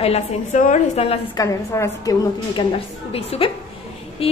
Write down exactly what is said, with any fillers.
el ascensor, están las escaleras, ahora sí que uno tiene que andar sube y sube.